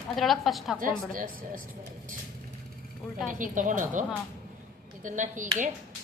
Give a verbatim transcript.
ಅದರೊಳಗೆ ಫಸ್ಟ್ ಹಾಕೊಂಡ್ಬಿಡು. ಉಲ್ಟಾ ಹೀಗೆ ತೊಗೊಂಡೋದು ಇದನ್ನು ಹೀಗೆ